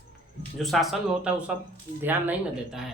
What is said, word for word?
जो शासन में होता है वो सब ध्यान नहीं न देता है।